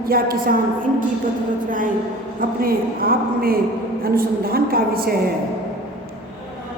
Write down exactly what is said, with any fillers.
क्या किसान इनकी पत्रकारिताएं अपने आप में अनुसंधान का विषय है?